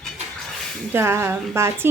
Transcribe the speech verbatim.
বা